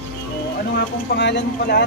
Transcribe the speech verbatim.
So, ano nga pong pangalan mo pala?